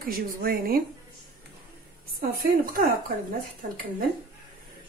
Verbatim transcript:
كيجيو زوينين. صافي نبقى هكا البنات حتى نكمل.